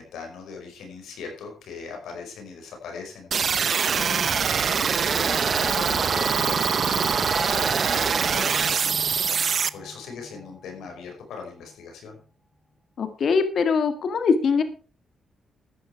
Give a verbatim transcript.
metano de origen incierto que aparecen y desaparecen. Por eso sigue siendo un tema abierto para la investigación. Ok, pero ¿cómo distingue